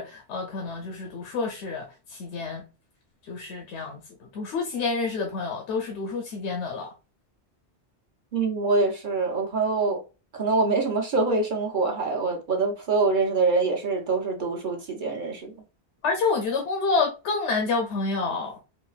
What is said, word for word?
呃，可能就是读硕士期间就是这样子的，读书期间认识的朋友都是读书期间的了。嗯，我也是，我朋友可能我没什么社会生活，还我我的所有认识的人也是都是读书期间认识的。而且我觉得工作更难交朋友。